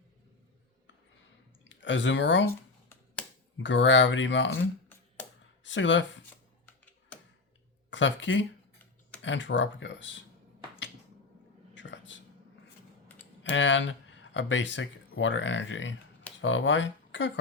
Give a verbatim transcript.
Azumarill, Gravity Mountain, Sigilyph, Klefki, and Terapagos. Dreads. And a basic Water Energy, followed by Code